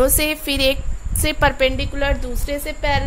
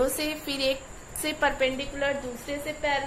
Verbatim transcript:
से फिर एक से परपेंडिकुलर दूसरे से पैरेलल